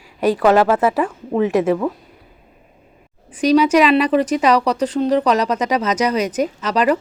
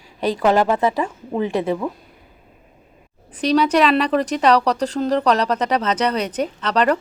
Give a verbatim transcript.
এই কলা পাতাটা উল্টে দেব। শিং মাছে রান্না করেছি, তাও কত সুন্দর কলা পাতাটা ভাজা হয়েছে। আবারও